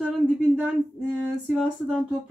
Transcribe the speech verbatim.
Kuşların dibinden e, Sivaslı'dan toplu